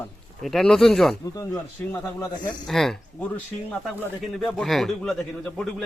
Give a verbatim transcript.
এটা নতুন জন নতুন জন শিং মাথাগুলো দেখেন হ্যাঁ গরুর শিং মাথাগুলো দেখে নেবে বডিগুলো দেখে নেবে বডিগুলো